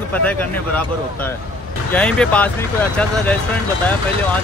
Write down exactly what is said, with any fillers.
पता करने बराबर होता है। यहीं पे पास में कोई अच्छा सा रेस्टोरेंट बताया, पहले वहाँ